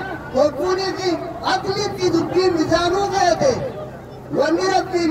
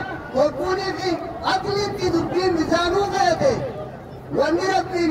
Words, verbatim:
وكوني في عقلك في ذكي ميزانو غيرتي ونربي